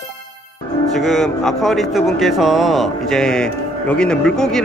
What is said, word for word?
지금 아쿠아리스트 분께서 이제 여기 있는 물고기를